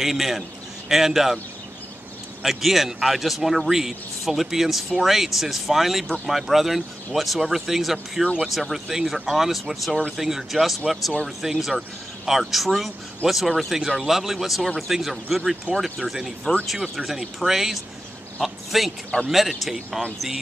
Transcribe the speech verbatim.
Amen. And uh, again, I just want to read Philippians four eight says, finally, my brethren, whatsoever things are pure, whatsoever things are honest, whatsoever things are just, whatsoever things are are true, whatsoever things are lovely, whatsoever things are of good report, if there's any virtue, if there's any praise, uh, think or meditate on these